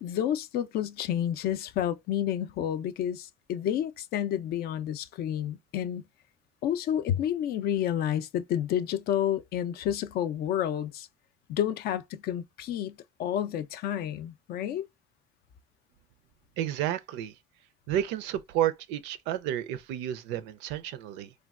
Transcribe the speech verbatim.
Those little changes felt meaningful because they extended beyond the screen. And also, it made me realize that the digital and physical worlds don't have to compete all the time, right? Exactly. They can support each other if we use them intentionally.